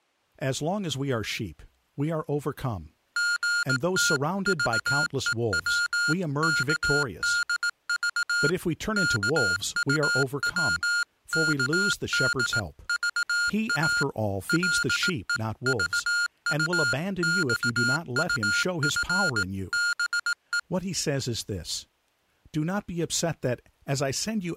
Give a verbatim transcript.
As long as we are sheep, we are overcome. And though surrounded by countless wolves, we emerge victorious. But if we turn into wolves, we are overcome, for we lose the shepherd's help. He, after all, feeds the sheep, not wolves, and will abandon you if you do not let him show his power in you. What he says is this: do not be upset that, as I send you